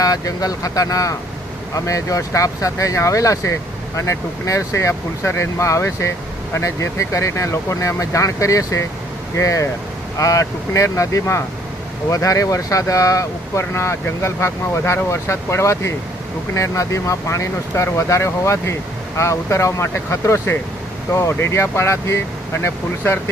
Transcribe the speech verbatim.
જંગલ ખાતાના અમે જો સ્ટાફ સાથે અહીંયા આવેલા છે અને ટૂંકનેર છે આ ફુલસર રેન્જમાં આવે છે અને જેથી કરીને લોકોને અમે જાણ કરીએ છીએ કે આ ટૂંકનેર નદીમાં વધારે વરસાદ ઉપરના જંગલ ભાગમાં વધારે વરસાદ પડવાથી ટૂંકનેર નદીમાં પાણીનું સ્તર વધારે હોવાથી આ ઉતરવા માટે ખતરો છે. તો ડેડિયાપાડાથી અને ફુલસરથી